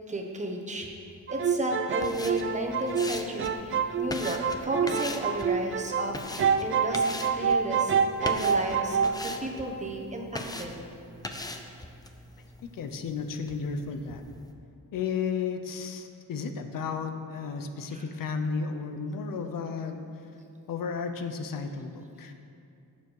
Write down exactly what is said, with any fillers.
Cage. It's set in late nineteenth century New York, focusing on the rise of industrialists and the lives of the people they impacted. I think I've seen a trailer for that. It's is it about a specific family or more of an overarching societal book?